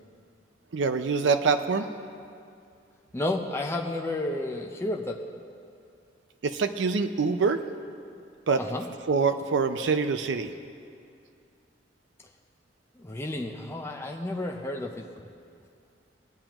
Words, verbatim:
You ever use that platform? No, I have never heard of that. It's like using Uber, but uh-huh. for for city to city. Really? Oh, I, I never heard of it.